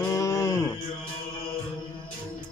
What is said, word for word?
Hmm.